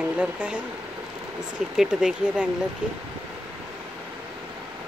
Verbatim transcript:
Wrangler का है। इसकी किट देखिए रैंगलर की।